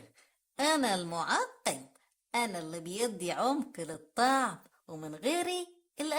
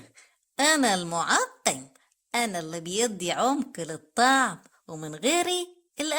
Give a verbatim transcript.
أنا المعقم، أنا اللي بيدي عمق للطعم ومن غيري